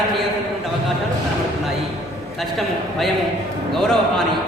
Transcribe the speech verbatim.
చేయవలసినటువంటి అవకాశాలు కనబడుతున్నాయి. కష్టము, భయము, గౌరవహాని